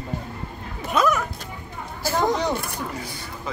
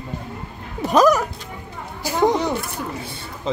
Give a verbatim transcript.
哈，超没有趣。